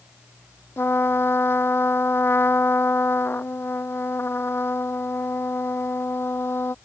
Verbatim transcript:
(no speech)